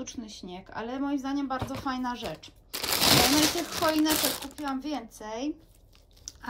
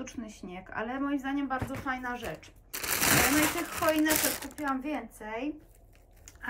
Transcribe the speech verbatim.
sztuczny śnieg, ale moim zdaniem bardzo fajna rzecz. No i tych choinek kupiłam więcej,